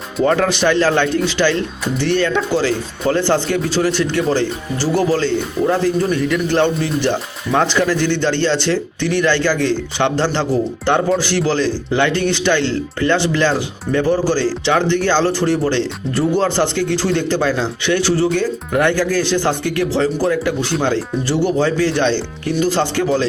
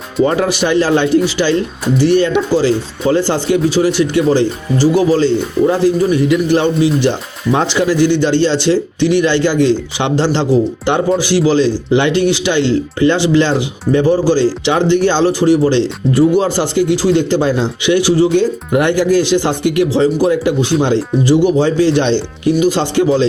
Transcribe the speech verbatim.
Water style আর lighting style দিয়ে attack করে, ফলে সাসকে পিছনে ছিটকে পড়ে। জুগো বলে ওরা তিনজন হিডেন ক্লাউড নিনজা, মাঝখানে যিনি দাঁড়িয়ে আছে তিনি রাইকাকে সাবধান থাকো। তারপর সি বলে লাইটিং স্টাইল ফ্ল্যাশ ব্লার ব্যবহার করে চারদিকে আলো ছড়িয়ে পড়ে। জুগো আর সাসকে কিছুই দেখতে পায় না। সেই সুযোগে রাইকাকে এসে সাসকে ভয়ঙ্কর একটা ঘুষি মারে। জুগো ভয় পেয়ে যায়, কিন্তু সাসকে বলে